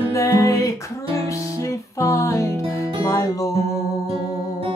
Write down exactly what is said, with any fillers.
They crucified my Lord.